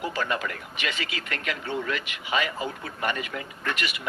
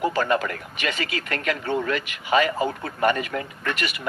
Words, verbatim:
को पढ़ना पड़ेगा, जैसे कि think and grow rich, high output management, richest